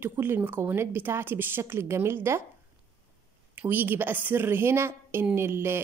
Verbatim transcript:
كل المكونات بتاعتي بالشكل الجميل ده. ويجي بقى السر هنا ان